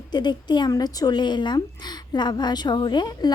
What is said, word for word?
দেখতে দেখতেই আমরা চলে এলাম লাভা শহরে।